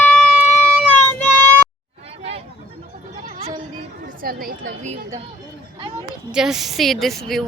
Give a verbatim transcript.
चल पुढचा नाही इथला व्ह्यू दा. Just see this view.